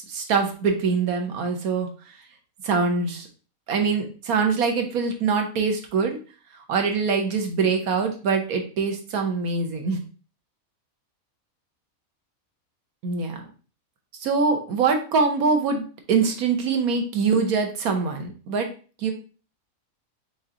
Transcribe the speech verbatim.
stuff between them also sounds, I mean, sounds like it will not taste good or it'll like just break out, but it tastes amazing. Yeah. So, what combo would instantly make you judge someone? But you